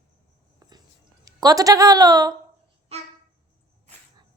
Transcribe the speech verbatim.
কত টাকা হলো?